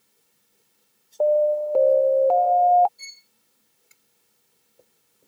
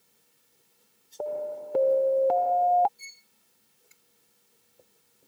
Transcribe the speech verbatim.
(no speech)